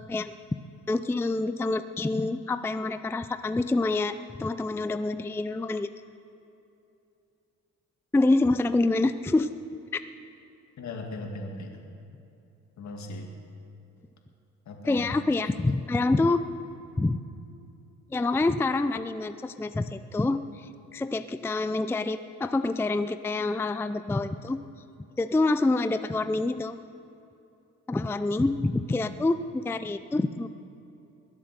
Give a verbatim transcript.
ya yang, yang bisa ngertiin apa yang mereka rasakan tuh cuma ya teman-teman yang udah bunuh diri dulu kan gitu. Nanti sih maksud aku gimana? Enggak ngerti ngerti ngerti. Memang sih. Apa kayak apa ya? Kadang tuh ya makanya sekarang kan di medsos-medsos itu setiap kita mencari apa pencarian kita yang hal-hal berbau itu itu tuh langsung ada dapat warning gitu. Dapat warning kita tuh mencari itu